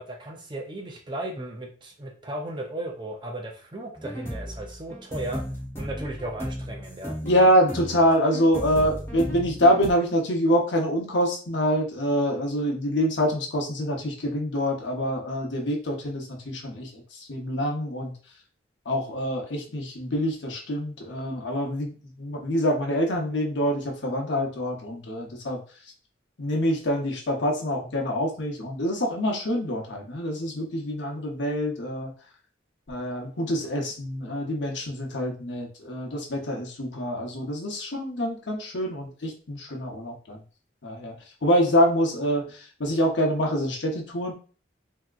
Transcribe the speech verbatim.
Da kannst du ja ewig bleiben mit ein paar hundert Euro, aber der Flug dahinter ist halt so teuer und natürlich auch anstrengend, ja. Ja, total. Also äh, wenn, wenn ich da bin, habe ich natürlich überhaupt keine Unkosten halt. Äh, also die Lebenshaltungskosten sind natürlich gering dort, aber äh, der Weg dorthin ist natürlich schon echt extrem lang und auch äh, echt nicht billig, das stimmt. Äh, aber wie, wie gesagt, meine Eltern leben dort, ich habe Verwandte halt dort und äh, deshalb nehme ich dann die Strapazen auch gerne auf mich und es ist auch immer schön dort halt. Ne? Das ist wirklich wie eine andere Welt, äh, äh, gutes Essen, äh, die Menschen sind halt nett, äh, das Wetter ist super, also das ist schon ganz, ganz schön und echt ein schöner Urlaub dann. Daher. Wobei ich sagen muss, äh, was ich auch gerne mache, sind Städtetouren.